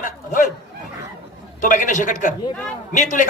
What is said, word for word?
तू बाकीने शेकट कर, मी तुला